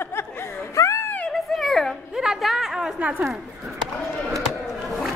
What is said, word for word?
Hey, listen here. Did I die? Oh, it's not turned.